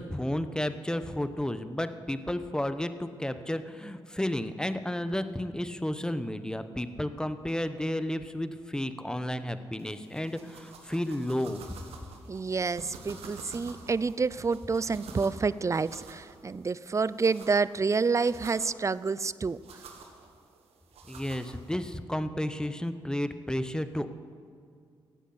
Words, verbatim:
phone capture photos, but people forget to capture feeling. And another thing is social media. People compare their lives with fake online happiness and feel low. Yes, people see edited photos and perfect lives, and they forget that real life has struggles too. Yes, this compensation create pressure to